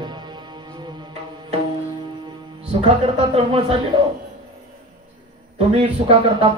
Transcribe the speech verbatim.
सुखा करता तळमळ चालली ना तुम्ही सुखा करता